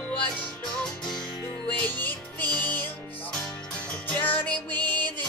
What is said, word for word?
I know the way it feels, drowning with the